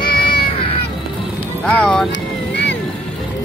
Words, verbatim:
Naon?